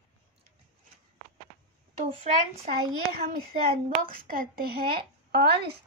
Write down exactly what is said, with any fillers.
तो फ्रेंड्स आइए हम इसे अनबॉक्स करते हैं और इस